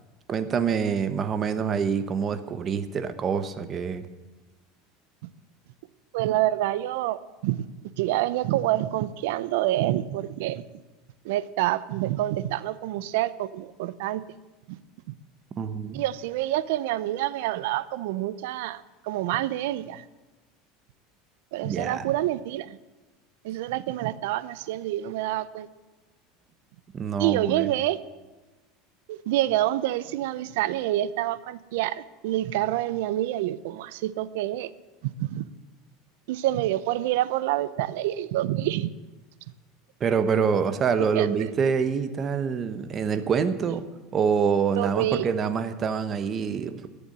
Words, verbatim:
Cuéntame más o menos ahí cómo descubriste la cosa, que... Pues la verdad yo, yo ya venía como desconfiando de él porque me estaba contestando como seco, como cortante. Y yo sí veía que mi amiga me hablaba como mucha, como mal de él ya. Pero eso era Ya. pura mentira. Eso era que me la estaban haciendo y yo no me daba cuenta. Y No, yo bueno. llegué, llegué a donde él sin avisarle y ella estaba parqueada en el carro de mi amiga y yo como así toqué. Y se me dio por mirar por la ventana y ahí lo vi. Pero, pero, o sea, ¿lo, los viste ahí y tal en el cuento? ¿O nada Los más porque vi, nada más estaban ahí?